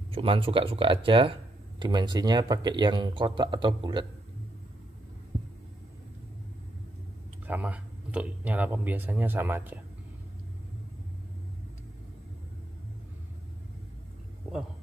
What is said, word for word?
cuman suka-suka aja dimensinya pakai yang kotak atau bulat. Sama, untuk nyala pembiasanya sama aja. Wow.